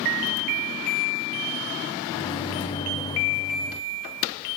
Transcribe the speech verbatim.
(no speech)